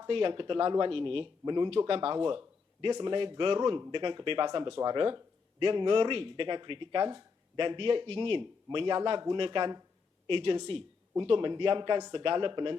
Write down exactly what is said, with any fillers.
parti yang keterlaluan ini menunjukkan bahawa dia sebenarnya gerun dengan kebebasan bersuara, dia ngeri dengan kritikan dan dia ingin menyalahgunakan agensi untuk mendiamkan segala penentu